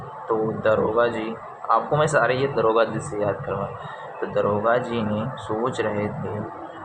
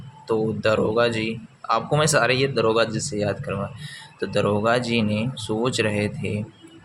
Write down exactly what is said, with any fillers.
तो दरोगा जी, आपको मैं सारे ये दरोगा जी से याद करवा, तो दरोगा जी ने सोच रहे थे